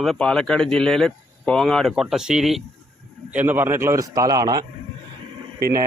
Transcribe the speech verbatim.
അത് പാലക്കാട് ജില്ലയിൽ കോങ്ങാട് കൊട്ടശ്ശേരി എന്ന് പറഞ്ഞിട്ടുള്ള ഒരു സ്ഥലമാണ്. പിന്നെ